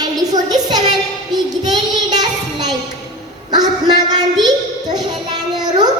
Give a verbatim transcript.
nineteen forty-seven, we great leaders like Mahatma Gandhi, Jawaharlal Nehru,